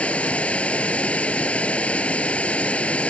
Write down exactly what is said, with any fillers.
(no speech)